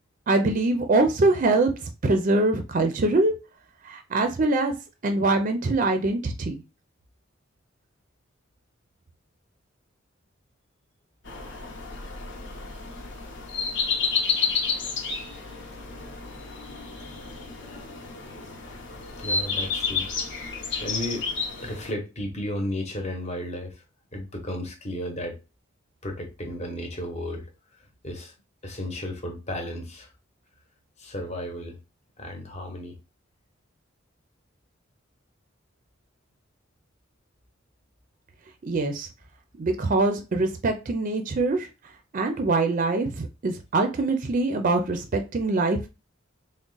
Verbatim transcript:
I believe also helps preserve cultural as well as environmental identity. Yeah, that's true. When we reflect deeply on nature and wildlife, it becomes clear that protecting the nature world is essential for balance, survival, and harmony. Yes, because respecting nature and wildlife is ultimately about respecting life